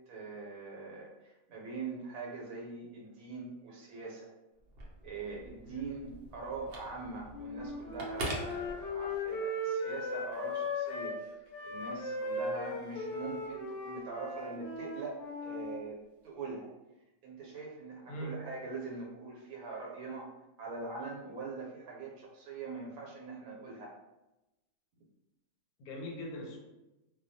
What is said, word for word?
آه، ما بين حاجة زي الدين والسياسة. آه، الدين آراء عامة والناس كلها عارفاها، السياسة آراء شخصية الناس كلها مش ممكن تكون بتعرفها لأن بتقلق آه، تقولها. انت شايف ان احنا كل امم حاجة لازم نقول فيها رأينا على العلن، ولا في حاجات شخصية ما ينفعش ان احنا نقولها؟ جميل جدا السؤال